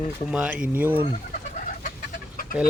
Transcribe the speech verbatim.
kumain yun. Kailangan